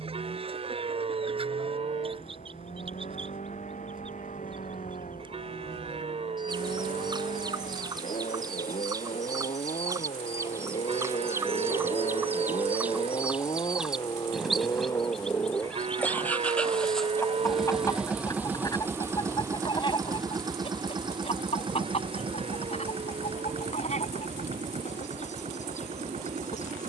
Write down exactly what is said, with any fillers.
(no speech)